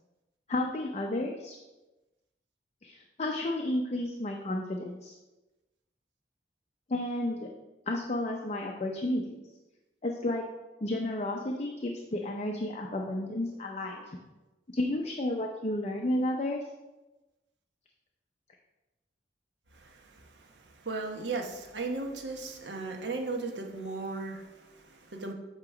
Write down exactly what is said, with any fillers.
Helping others actually increased my confidence and as well as my opportunities. It's like generosity keeps the energy of abundance alive. Do you share what you learn with others? Well, yes, I noticed, uh, and I noticed that more that the